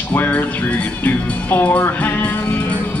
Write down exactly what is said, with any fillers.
square through your do forehand.